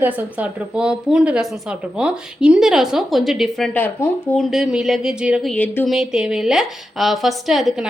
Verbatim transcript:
ரசம் சாப்பிட்ருப்போம், பூண்டு ரசம் சாப்பிட்ருப்போம். இந்த ரசம் கொஞ்சம் டிஃப்ரெண்ட்டாக இருக்கும். பூண்டு, மிளகு, ஜீரகம் எதுவுமே தேவையில்லை. ஃபஸ்ட்டு அதுக்கு